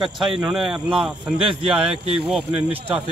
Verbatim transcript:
अच्छा इन्होंने अपना संदेश दिया है कि वो अपने निष्ठा से